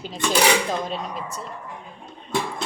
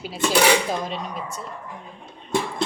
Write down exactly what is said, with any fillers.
പിന്നെ ചേമ്പ് തോരനും വെച്ച്